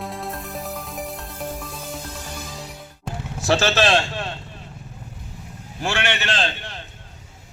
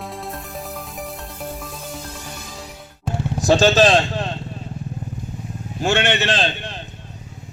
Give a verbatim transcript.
ಸತತ ಮೂರನೇ ದಿನ